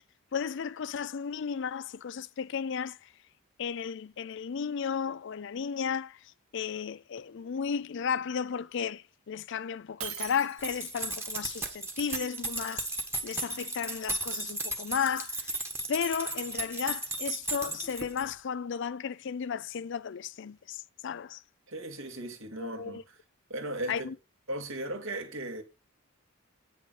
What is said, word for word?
puedes ver cosas mínimas y cosas pequeñas en el, en el niño o en la niña eh, eh, muy rápido, porque les cambia un poco el carácter, están un poco más susceptibles, más, les afectan las cosas un poco más, pero en realidad esto se ve más cuando van creciendo y van siendo adolescentes, ¿sabes? Sí, sí, sí, sí, no, no. Bueno, este, Hay, considero que, que